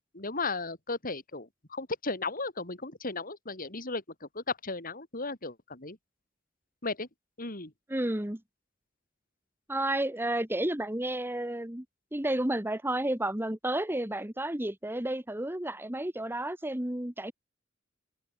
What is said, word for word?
Nếu mà cơ thể kiểu không thích trời nóng á, kiểu mình không thích trời nóng á, mà kiểu đi du lịch mà kiểu cứ gặp trời nắng thứ là kiểu cảm thấy mệt ấy. Ừ. Ừ. Thôi, ờ, kể cho bạn nghe chuyến đi của mình vậy thôi, hy vọng lần tới thì bạn có dịp để đi thử lại mấy chỗ đó xem trải